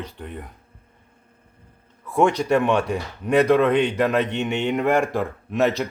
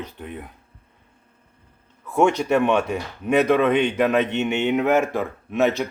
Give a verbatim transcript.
Стою. Хочете мати недорогий та надійний інвертор на